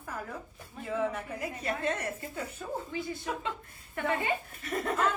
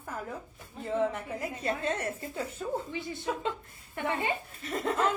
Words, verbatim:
temps-là, il y a ma collègue qui appelle. Est-ce que tu as chaud? Oui, j'ai chaud. Ça paraît?